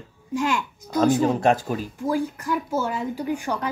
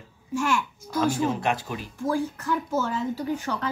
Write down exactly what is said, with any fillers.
হ্যাঁ আমি যখন কাজ করি পরীক্ষার পর আমি তোকে সকাল